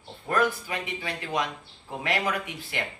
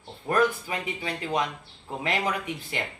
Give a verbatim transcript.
of Worlds twenty twenty-one commemorative set.